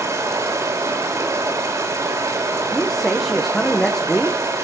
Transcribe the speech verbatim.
You say she is coming next week?